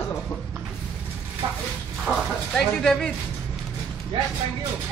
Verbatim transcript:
Thank you, David. Yes, thank you.